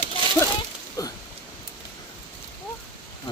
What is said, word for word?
แรง